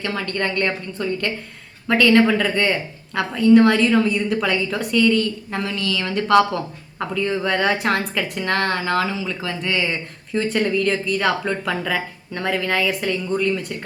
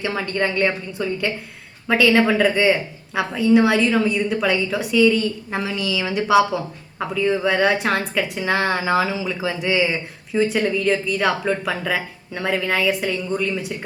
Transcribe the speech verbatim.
வைக்க மாட்டேங்கிறாங்களே அப்படின்னு சொல்லிட்டு. பட் என்ன பண்ணுறது, அப்போ இந்த மாதிரியும் நம்ம இருந்து பழகிட்டோம். சரி நம்ம நீ வந்து பார்ப்போம், அப்படி ஏதாவது சான்ஸ் கிடச்சுன்னா நானும் உங்களுக்கு வந்து ஃப்யூச்சரில் வீடியோக்கு இதை அப்லோட் பண்ணுறேன். இந்த மாதிரி விநாயகர் சிலை எங்கள் ஊர்லேயும் வச்சுருக்கேன்.